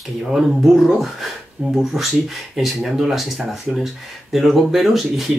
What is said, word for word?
que llevaban un burro, un burro sí, enseñando las instalaciones de los bomberos y